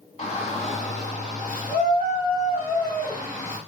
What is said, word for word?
(no speech)